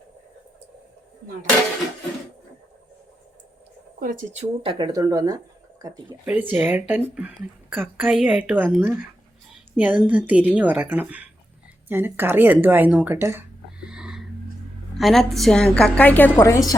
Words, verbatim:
കുറച്ച് ചൂട്ടൊക്കെ എടുത്തുകൊണ്ട് വന്ന് കത്തിക്കാം. അപ്പോഴും ചേട്ടൻ കക്കായുമായിട്ട് വന്ന് ഇനി അതൊന്ന് തിരിഞ്ഞു വറക്കണം. ഞാൻ കറി എന്തുവായി നോക്കട്ടെ. അതിനകത്ത് കക്കായ്ക്കകത്ത് കുറേ